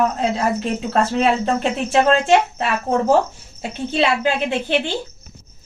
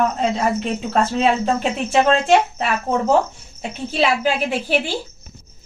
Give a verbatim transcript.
আজকে একটু কাশ্মীরি আলুর দম খেতে ইচ্ছা করেছে, তা করব। তা কী কী লাগবে আগে দেখিয়ে দিই।